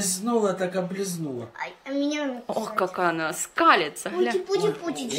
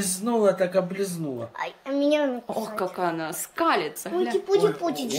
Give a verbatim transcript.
Облизнула, так облизнула. А меня... Ох, как она скалится. Пути, пути, пути.